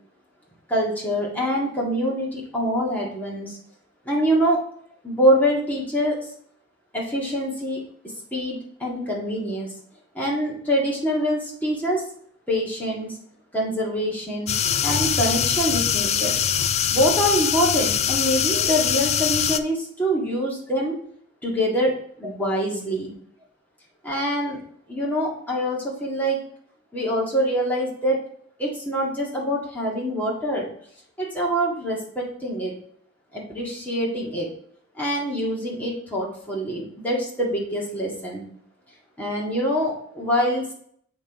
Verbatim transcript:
culture, and community all at once. And you know, Borewell teaches efficiency, speed, and convenience, and traditional wells teach us patience, conservation, and connection with nature. Both are important, and maybe the real solution is to use them together wisely. And you know, I also feel like we also realize that it's not just about having water, it's about respecting it, appreciating it, and using it thoughtfully. That's the biggest lesson. And you know, while